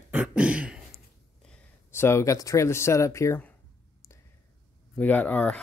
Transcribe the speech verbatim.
So we got the trailer set up here. We got our